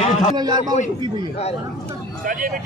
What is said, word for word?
चलिए